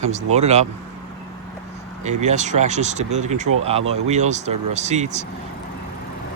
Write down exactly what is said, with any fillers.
Comes loaded up. A B S traction, stability control, alloy wheels, third row seats,